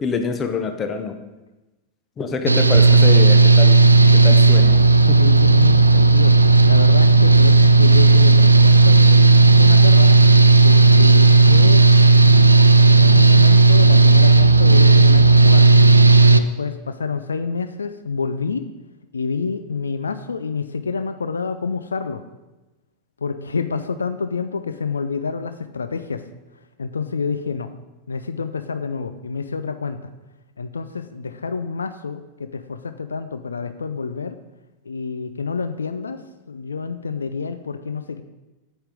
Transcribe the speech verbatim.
y Legends of Runeterra no. No sé qué te parece esa idea, qué tal, qué tal suena. Sí, tiene mucho sentido. La verdad es que creo que yo creo que una guerra porque el juego en un momento la primera momento de terminar de jugar. Después pasaron seis meses, volví y vi mi mazo y ni siquiera me acordaba cómo usarlo. Porque pasó tanto tiempo que se me olvidaron las estrategias. Entonces yo dije, no, necesito empezar de nuevo. Y me hice otra cuenta. Entonces dejar un mazo que te esforzaste tanto para después volver y que no lo entiendas, yo entendería el por qué no sé qué.